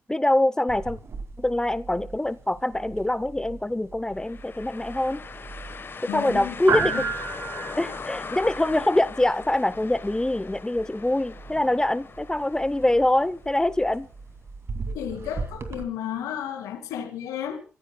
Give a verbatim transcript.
Biết đâu sau này trong tương lai em có những cái lúc em khó khăn và em yếu lòng ấy thì em có thể nhìn câu này và em sẽ thấy mạnh mẽ hơn. Thế xong rồi đó cứ nhất định nhất định không không nhận chị ạ. Sao em bảo không nhận đi, nhận đi cho chị vui. Thế là nó nhận. Thế xong rồi em đi về thôi. Thế là hết chuyện. Thì kết thúc gì mà lãng xẹt vậy em?